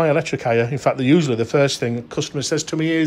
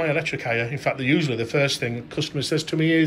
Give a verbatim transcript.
My electric hire, in fact, usually the first thing a customer says to me is,